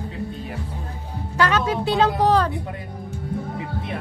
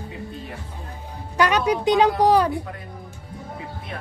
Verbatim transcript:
fifty years old. Taka fifty lang po.